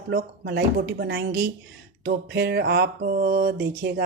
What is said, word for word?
आप लोग मलाई बोटी बनाएंगी तो फिर आप देखिएगा